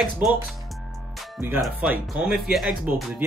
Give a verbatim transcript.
Xbox, we gotta fight. Call me if you're Xbox. If